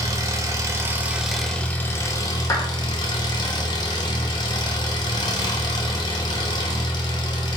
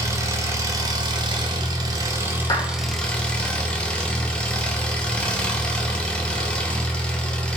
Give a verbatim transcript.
(no speech)